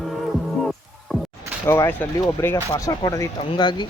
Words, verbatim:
ಇವಾಗ ಆಯ್ತು ಅಲ್ಲಿ ಒಬ್ಬರಿಗೆ ಪಾರ್ಸಲ್ ಕೊಡೋದಿತ್ತು, ಹಂಗಾಗಿ